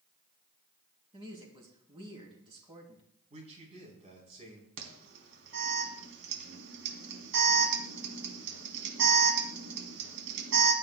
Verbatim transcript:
The music was weird and discordant. Which you did, that same...